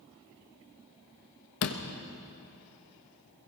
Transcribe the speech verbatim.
(no speech)